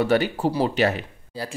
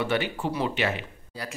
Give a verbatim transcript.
जबाबदारी खूप मोठी आहे.